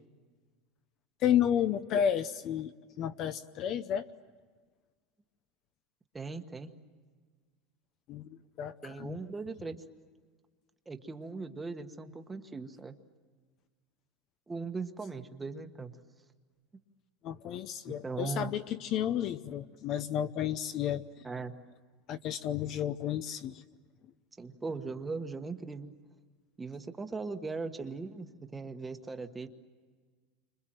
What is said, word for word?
Tem no, no P S, na P S três, é? Tem, tem. Tá. Tem o um, dois e três. É que o um e o dois, eles são um pouco antigos, sabe? O um principalmente, o dois nem tanto. Não conhecia. Então... Eu sabia que tinha um livro, mas não conhecia é. a questão do jogo em si. Sim, pô, o jogo, o jogo é incrível. E você controla o Geralt ali, você tem a ver a história dele.